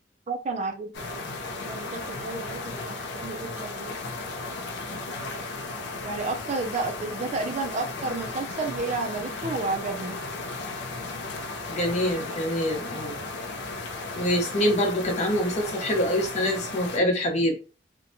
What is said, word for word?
ก็ಚೆನ್ನಾಗಿ يعني اكتر ده, ده تقريبا اكتر مسلسل هي عملته وعجبني. جميل جميل اه. وياسمين برضو كانت عامله مسلسل حلو قوي السنه دي اسمه تقابل حبيب.